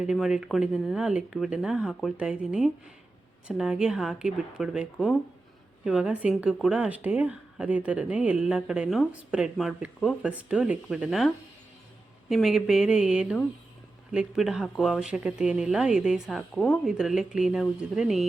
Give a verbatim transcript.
Ready ಮಾಡಿ ಇಟ್ಕೊಂಡಿದ್ದೀನಲ್ಲ ಲಿಕ್ವಿಡನ್ನ ಹಾಕ್ಕೊಳ್ತಾ ಇದ್ದೀನಿ. ಚೆನ್ನಾಗಿ ಹಾಕಿ ಬಿಟ್ಬಿಡಬೇಕು. ಇವಾಗ ಸಿಂಕ್ ಕೂಡ ಅಷ್ಟೇ ಅದೇ ಥರನೇ ಎಲ್ಲ ಕಡೆನೂ ಸ್ಪ್ರೆಡ್ ಮಾಡಬೇಕು ಫಸ್ಟು ಲಿಕ್ವಿಡನ್ನ. ನಿಮಗೆ ಬೇರೆ ಏನು ಲಿಕ್ವಿಡ್ ಹಾಕುವ ಅವಶ್ಯಕತೆ ಏನಿಲ್ಲ, ಇದೇ ಸಾಕು. ಇದರಲ್ಲೇ ಕ್ಲೀನಾಗಿ ಉಜ್ಜಿದ್ರೆ ನೀ